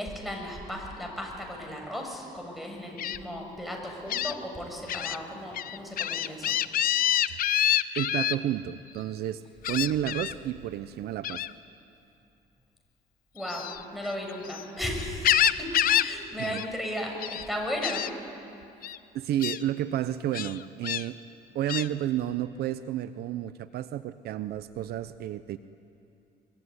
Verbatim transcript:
¿Mezclan las past- la pasta con el arroz? ¿Como que es en el mismo plato junto o por separado? ¿Cómo, cómo se combina eso? El plato junto. Entonces ponen el arroz y por encima la pasta. Wow, no lo vi nunca. Me da intriga. ¿Está bueno? Sí, lo que pasa es que bueno, eh, obviamente pues no, no puedes comer como mucha pasta porque ambas cosas eh, te